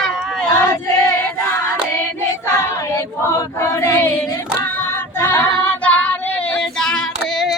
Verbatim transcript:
પોખરે